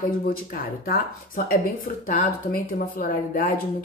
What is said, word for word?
de Boticário, tá? É bem frutado, também tem uma floralidade muito